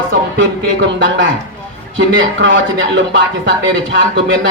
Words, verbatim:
sông tiên kê cùng đăng đài chỉ nè cro chỉ nè lồng bạc chỉ sát đề để chán của miền